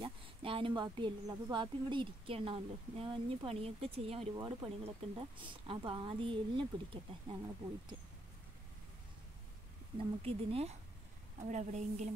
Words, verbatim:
ഞാനും പാപ്പിയല്ലേ ഉള്ളൂ. അപ്പോൾ പാപ്പി ഇവിടെ ഇരിക്കണമല്ലോ, ഞാൻ ഇനി പണിയൊക്കെ ചെയ്യാൻ ഒരുപാട് പണികളൊക്കെ ഉണ്ട്. അപ്പോൾ ആദ്യം എല്ലാം പിടിക്കട്ടെ, ഞങ്ങൾ പോയിട്ട് നമുക്കിതിന് അവിടെ എവിടെയെങ്കിലും